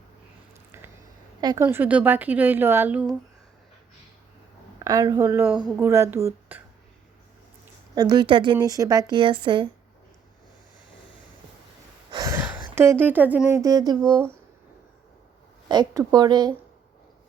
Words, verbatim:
এখন শুধু বাকি রইল আলু আর হলো গুঁড়া দুধ, দুইটা জিনিসই বাকি আছে। তো এই দুইটা জিনিস দিয়ে দিব একটু পরে।